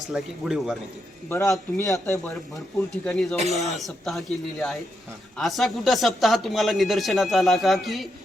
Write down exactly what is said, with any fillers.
असला की गुढी उभारण्यात येते. बरं, तुम्ही आता भर भरपूर ठिकाणी जाऊन सप्ताह केलेले आहेत. असा कुठं सप्ताह तुम्हाला निदर्शनात आला का की